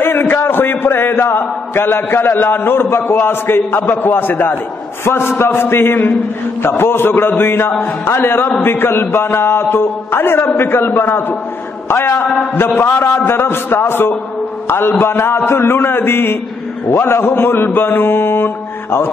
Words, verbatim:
इनकार हुई प्रेदा कल कल ला नूर बकवास के अब बकवास दादे फस्तफ्तिहिम तपोस उगड़ दुइना अले रब्बिकल बनातो अले रब्बिकल बनातो आया द पारा दरब स्तासो अल बनातु लुनदी वलहुमुल बनून।